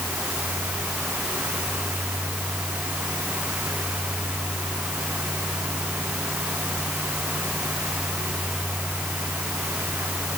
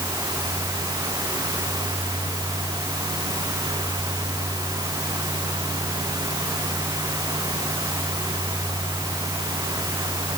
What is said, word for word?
(no speech)